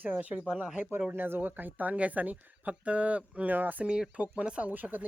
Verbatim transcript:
शेळी पालन आहे परवडण्याजोगं, काही ताण घ्यायचा नाही. फक्त असं मी ठोकपणे सांगू शकत नाही